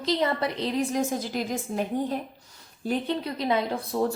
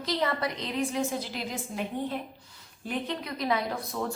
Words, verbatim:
क्योंकि यहाँ पर एरीज ले सजिटेरियस नहीं है, लेकिन क्योंकि नाइट ऑफ सोर्ड्स